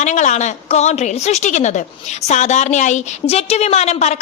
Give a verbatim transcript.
വിമാനങ്ങളാണ് കോൺട്രയിൽ സൃഷ്ടിക്കുന്നത്. സാധാരണയായി ജെറ്റ് വിമാനം പറക്കാൻ